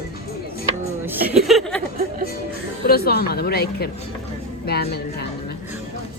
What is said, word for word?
Burası olmadı. Burayı kır. Beğenmedim kendimi.